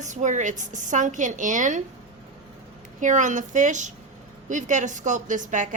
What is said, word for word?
where it's sunken in here on the fish, we've got to sculpt this back